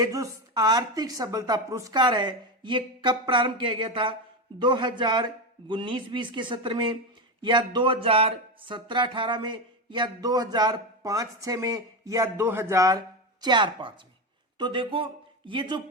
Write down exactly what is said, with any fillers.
ये जो आर्थिक सफलता पुरस्कार है ये कब प्रारंभ किया गया था? दो हजार उन्नीस बीस के सत्र में, या दो हजार सत्रह अठारह में, या दो हजार पाँच छह में, या दो हजार चार पाँच में। तो देखो ये जो